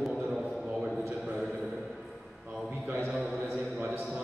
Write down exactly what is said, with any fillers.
owner of Government Private Limited. Uh, we guys are organizing Rajasthan